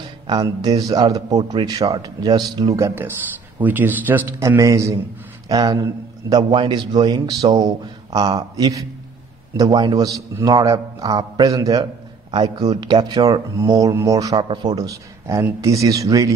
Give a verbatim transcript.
and these are the portrait shot. Just look at this, which is just amazing. And the wind is blowing, so uh, if the wind was not uh, present there, I could capture more more sharper photos. And this is really